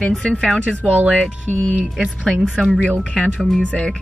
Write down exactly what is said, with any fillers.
Vincent found his wallet. He is playing some real canto music